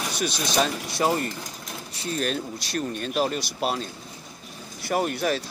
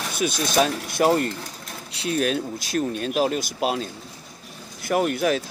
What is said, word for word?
四十三，萧雨，西元五七五年到六十八年，萧雨在